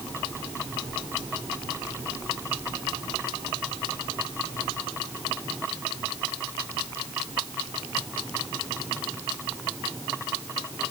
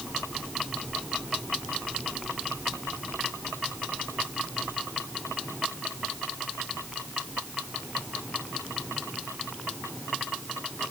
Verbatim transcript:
(no speech)